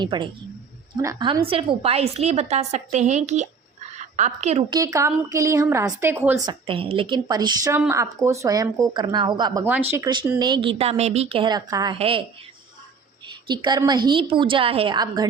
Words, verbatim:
पड़ेगी, है ना। हम सिर्फ उपाय इसलिए बता सकते हैं कि आपके रुके काम के लिए हम रास्ते खोल सकते हैं, लेकिन परिश्रम आपको स्वयं को करना होगा। भगवान श्री कृष्ण ने गीता में भी कह रखा है कि कर्म ही पूजा है। आप